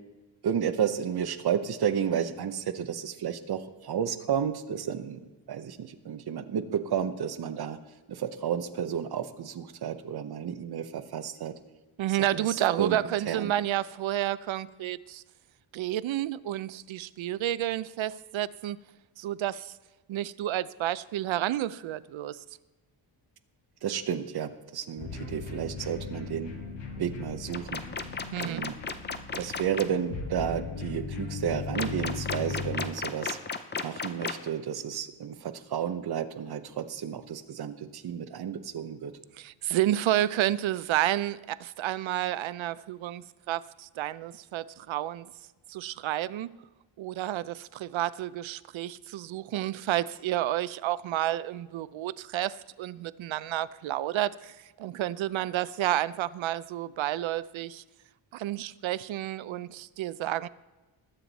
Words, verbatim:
irgendetwas in mir sträubt sich dagegen, weil ich Angst hätte, dass es vielleicht doch rauskommt, dass dann, weiß ich nicht, irgendjemand mitbekommt, dass man da eine Vertrauensperson aufgesucht hat oder mal eine E-Mail verfasst hat. Na gut, darüber könnte man ja vorher konkret reden und die Spielregeln festsetzen, sodass nicht du als Beispiel herangeführt wirst. Das stimmt, ja. Das ist eine gute Idee. Vielleicht sollte man den Weg mal suchen. Mhm. Was wäre denn da die klügste Herangehensweise, wenn man sowas machen möchte, dass es im Vertrauen bleibt und halt trotzdem auch das gesamte Team mit einbezogen wird? Sinnvoll könnte sein, erst einmal einer Führungskraft deines Vertrauens zu schreiben oder das private Gespräch zu suchen, falls ihr euch auch mal im Büro trefft und miteinander plaudert. Dann könnte man das ja einfach mal so beiläufig ansprechen und dir sagen,